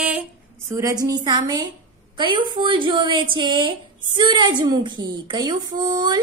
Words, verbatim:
સૂરજની સામે કયું ફૂલ જોવે છે? સૂરજમુખી. કયું ફૂલ?